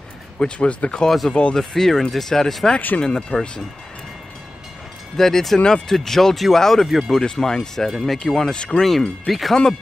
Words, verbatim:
which was the cause of all the fear and dissatisfaction in the person. That it's enough to jolt you out of your Buddhist mindset and make you want to scream. Become a